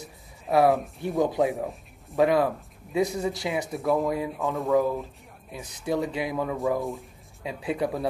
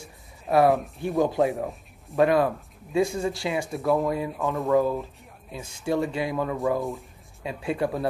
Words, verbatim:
Um, he will play though. But um, this is a chance to go in on the road and steal a game on the road and pick up another.